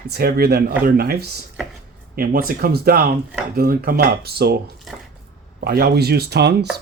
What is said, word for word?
It's heavier than other knives, and once it comes down, it doesn't come up. So I always use tongues,